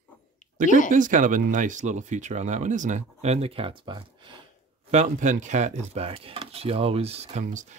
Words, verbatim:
The yeah. grip is kind of a nice little feature on that one, isn't it? And the cat's back. Fountain pen cat is back. She always comes.